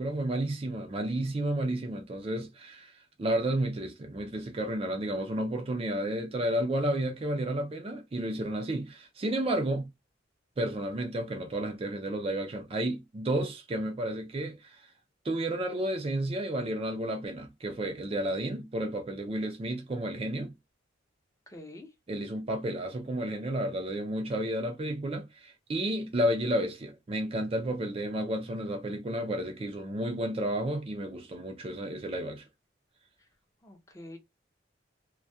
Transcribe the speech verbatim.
Pero fue malísima, malísima, malísima. Entonces, la verdad es muy triste, muy triste que arruinaran, digamos, una oportunidad de traer algo a la vida que valiera la pena y lo hicieron así. Sin embargo, personalmente, aunque no toda la gente defiende los live action, hay dos que a mí me parece que tuvieron algo de esencia y valieron algo la pena, que fue el de Aladdin, por el papel de Will Smith como el genio. Ok. Él hizo un papelazo como el genio, la verdad le dio mucha vida a la película. Y La Bella y la Bestia. Me encanta el papel de Emma Watson en esa película, me parece que hizo un muy buen trabajo y me gustó mucho esa- ese live action. Ok.